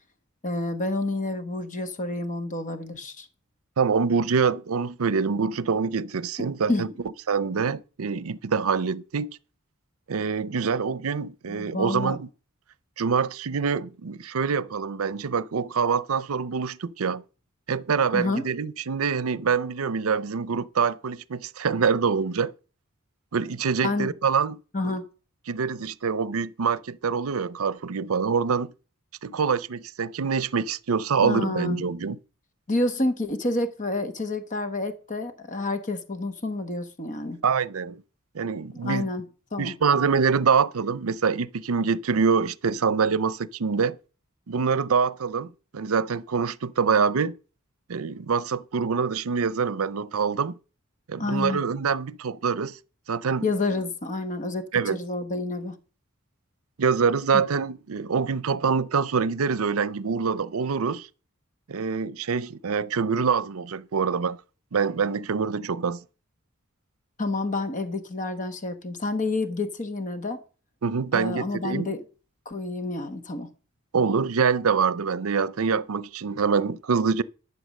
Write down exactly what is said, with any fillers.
Ee, ben onu yine bir Burcu'ya sorayım, onda olabilir. Tamam, Burcu'ya onu söyleyelim. Burcu da onu getirsin. Zaten top sende. E, ipi de hallettik. E, güzel. O gün e, o Valla. zaman cumartesi günü şöyle yapalım bence. Bak, o kahvaltıdan sonra buluştuk ya. Hep beraber Aha. gidelim. Şimdi hani ben biliyorum, illa bizim grupta alkol içmek isteyenler de olacak. Böyle içecekleri Ben falan e, aha. gideriz işte, o büyük marketler oluyor ya, Carrefour gibi falan. Oradan işte kola içmek isteyen kim ne içmek istiyorsa alır Ha. bence o gün. Diyorsun ki içecek ve içecekler ve et de herkes bulunsun mu diyorsun yani? Aynen. Yani biz Aynen. üst Tamam. malzemeleri dağıtalım. Mesela ipi kim getiriyor, işte sandalye masa kimde. Bunları dağıtalım. Hani zaten konuştuk da bayağı bir. E, WhatsApp grubuna da şimdi yazarım, ben not aldım. E, bunları Aynen. önden bir toplarız. Zaten Yazarız. Aynen. Özet evet, geçeriz orada yine bir. yazarız. Zaten e, o gün toplandıktan sonra gideriz, öğlen gibi Urla'da oluruz. E, şey e, kömürü lazım olacak bu arada bak. Ben bende kömür de çok az. Tamam, ben evdekilerden şey yapayım. Sen de ye- getir yine de. Hı hı, Ee, ben ama ben getireyim. de koyayım yani, tamam. Olur. Jel de vardı bende. Zaten yakmak için hemen hızlıca